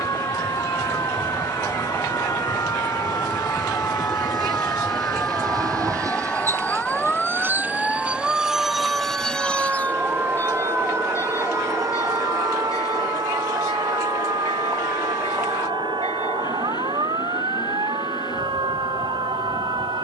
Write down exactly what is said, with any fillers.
(no speech)